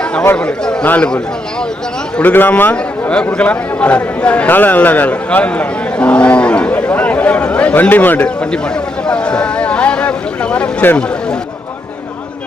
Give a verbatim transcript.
நாலு பல்லு கொடுக்கலாமா? கொடுக்கலாம். காலை நல்ல காலை. வண்டி மாடு. வண்டி மாடு. சரி.